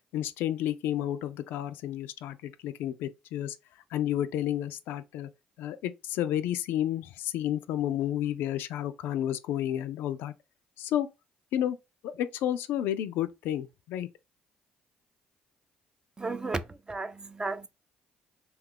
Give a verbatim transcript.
instantly came out of the cars and you started clicking pictures, and you were telling us that uh, uh, it's a very same scene from a movie where Shah Rukh Khan was going and all that. So, you know, it's also a very good thing, right? Mm-hmm. That's that's